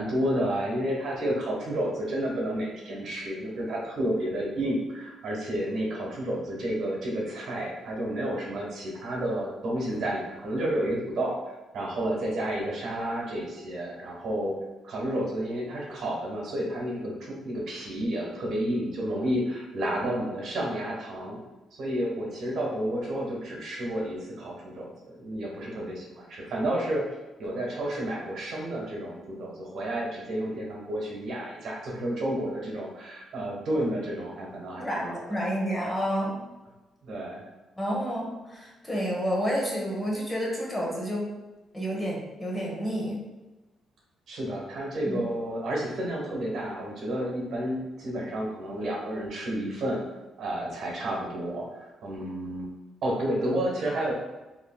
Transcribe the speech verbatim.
多的，因为它这个烤猪肘子真的不能每天吃，就是它特别的硬，而且那烤猪肘子这个这个菜它就没有什么其他的东西在里面，可能就是有一个土豆，然后再加一个沙拉这些，然后烤猪肘子因为它是烤的嘛，所以它那个猪那个皮也特别硬，就容易拉到你的上牙膛，所以我其实到德国之后就只吃过一次烤猪肘子，也不是特别喜欢吃，反倒是有在超市买过生的这种猪肘子，回来直接用电饭锅去压一下，做成中国的这种呃炖的这种，还反倒还软软一点啊。对。哦，对我我也是，我就觉得猪肘子就有点有点腻。是的，它这个而且分量特别大，我觉得一般基本上可能两个人吃一份，呃才差不多。嗯，哦对，德国其实还有